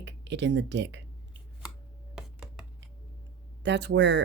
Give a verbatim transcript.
it in the dick. That's where